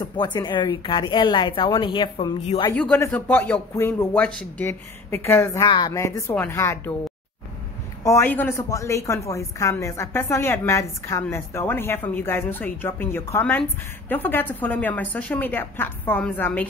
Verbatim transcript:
supporting Erica, the Airlights. I want to hear from you. Are you going to support your queen with what she did? Because, ha, man, this one hard, though. Or are you going to support Laycon for his calmness? I personally admire his calmness, though. I want to hear from you guys. Make sure you drop in your comments. Don't forget to follow me on my social media platforms and make